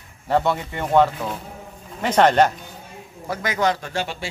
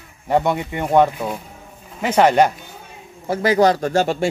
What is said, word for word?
nabanggit ko yung kwarto, may sala. Pag may kwarto, dapat may